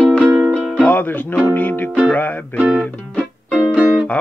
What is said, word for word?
Oh, there's no need to cry, babe.